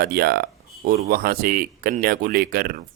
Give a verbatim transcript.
दिया और वहाँ से कन्या को लेकर